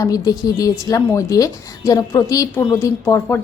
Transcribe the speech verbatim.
আমি দেখিয়ে দিয়েছিলাম মই দিয়ে যেন প্রতি পনেরো দিন পর পর